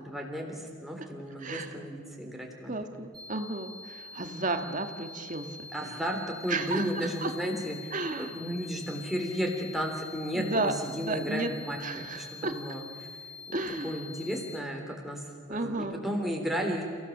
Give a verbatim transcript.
два дня без остановки мы не могли остановиться играть Классно. маленькими. Ага. Азарт, да, включился? Азарт такой был, мы даже, вы знаете, э, ну, люди ж там фейерверки, танцы. Нет, мы Да, сидим и да, играем в нет. мафию. Это что-то было, ну, такое интересное, как нас И Ага. потом мы играли